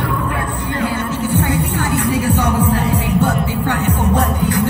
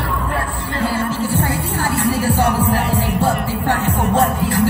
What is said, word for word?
Yeah, and I think it's crazy how these niggas always letting they buck. They frontin' for what these